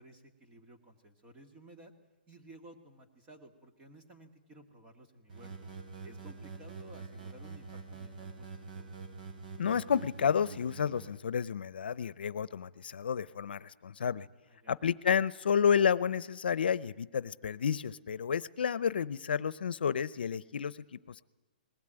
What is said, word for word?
ese equilibrio con sensores de humedad y riego automatizado, porque honestamente quiero probarlos en mi huerto. Es complicado asegurar un impacto ambiental positivo. No es complicado si usas los sensores de humedad y riego automatizado de forma responsable. Ah, ya. Aplican solo el agua necesaria y evita desperdicios, pero es clave revisar los sensores y elegir los equipos